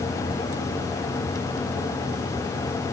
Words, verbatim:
(no speech)